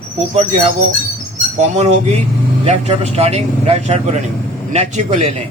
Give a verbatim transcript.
ऊपर जो है वो कॉमन होगी, लेफ्ट साइड पर स्टार्टिंग, राइट साइड पर रनिंग। नेची को ले लें,